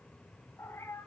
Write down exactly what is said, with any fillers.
(no speech)